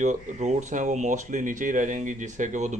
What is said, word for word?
जो रूट्स हैं वो मोस्टली नीचे ही रह जाएंगी, जिससे कि वो